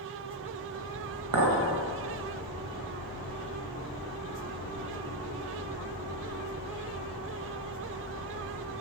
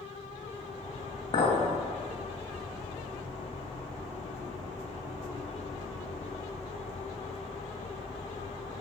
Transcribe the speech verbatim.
(no speech)